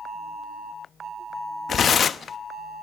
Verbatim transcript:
(no speech)